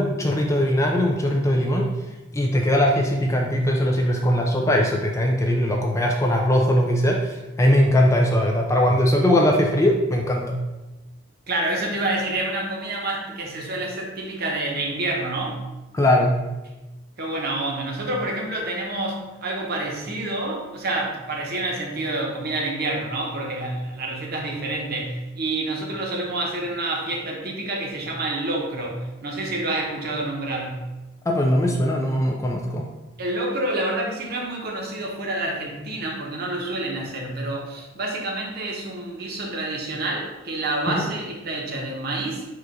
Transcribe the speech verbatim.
un chorrito de vinagre, un chorrito de limón y te queda la así picantito y se lo sirves con la sopa, eso te queda increíble, lo acompañas con arroz o lo que sea. A mí me encanta eso, la verdad, para cuando, sobre todo cuando hace frío, me encanta. Claro, eso te iba a decir, es una comida más que se suele ser típica de, de invierno, ¿no? Claro. Qué buena onda. Nosotros, por ejemplo, tenemos algo parecido, o sea, parecido en el sentido de comida de invierno, ¿no? Porque la, la receta es diferente. Y nosotros lo solemos hacer en una fiesta típica que se llama el locro. No sé si lo has escuchado nombrar. Ah, pues no me suena, no, no conozco. El locro, la verdad que sí, no es muy conocido fuera de Argentina porque no lo suelen hacer, pero básicamente es un guiso tradicional que la base está hecha de maíz,